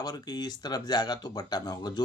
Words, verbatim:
की इस तरफ जाएगा तो बट्टा में होगा। जो